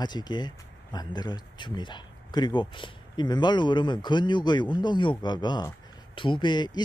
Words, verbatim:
가지게 만들어 줍니다. 그리고 이 맨발로 걸으면 근육의 운동 효과가 두 배